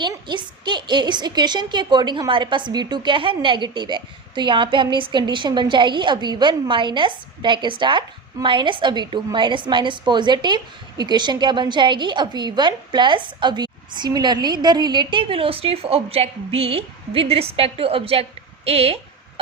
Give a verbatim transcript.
इन इसके इस इक्वेशन के अकॉर्डिंग हमारे पास वी टू क्या है, नेगेटिव है। तो यहाँ पे हमने इस कंडीशन बन जाएगी अब we one minus bracket start minus अब we to, minus minus positive, equation क्या बन जाएगी अब वी वन प्लस अब we. Similarly the relative velocity of object be with respect to object A